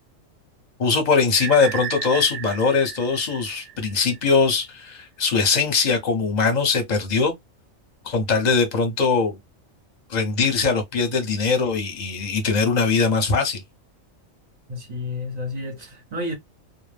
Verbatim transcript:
Puso por encima de pronto todos sus valores, todos sus principios, su esencia como humano se perdió con tal de de pronto rendirse a los pies del dinero y, y- y tener una vida más fácil. Así es, así es. No, y